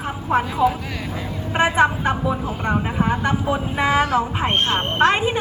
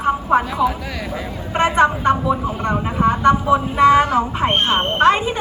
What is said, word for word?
คำขวัญของประจำตำบลของเรานะคะตำบลนาหนองไผ่ค่ะป้ายที่